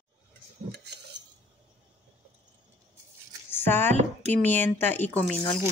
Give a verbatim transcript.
Sal, pimienta y comino al gusto.